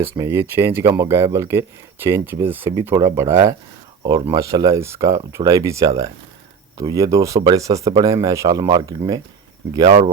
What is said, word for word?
इसमें ये छः इंच का मग्गा है, बल्कि छः इंच से भी थोड़ा बड़ा है और माशाल्लाह इसका चौड़ाई भी ज़्यादा है। तो ये दोस्तों बड़े सस्ते पड़े हैं। मैं शाल मार्केट में गया और